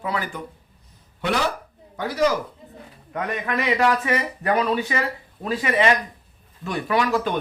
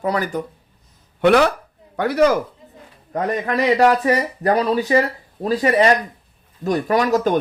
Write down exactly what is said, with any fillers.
প্রমাণিত হলো, পারবি তো? তাহলে এখানে এটা আছে যেমন উনিশের উনিশের এক দুই প্রমাণ করতে বলছে।